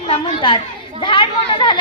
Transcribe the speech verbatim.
म्हणतात. झाड मोठं झालं